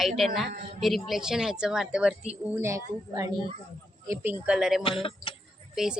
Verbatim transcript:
light आहे ना हे रिफ्लेक्शन ह्याचं मारते, वरती ऊन आहे खूप आणि हे पिंक कलर आहे म्हणून फेस